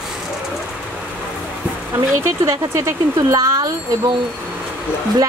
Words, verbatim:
আমি এটা একটু দেখাচ্ছি, এটা কিন্তু লাল এবং ব্ল্যাক